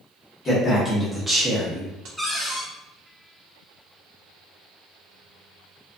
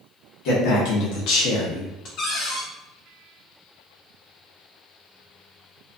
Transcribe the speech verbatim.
Get back into the chair, you